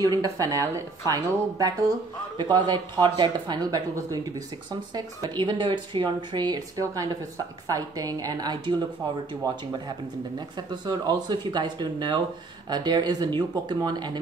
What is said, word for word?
during the finale, final battle, because I thought that the final battle was going to be six on six, but even though it's three on three, it's still kind of exciting, and I do look forward to watching what happens in the next episode. Also, if you guys don't know, uh, there is a new Pokemon anime